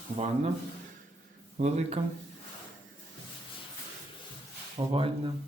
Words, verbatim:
Ванна велика, овальна.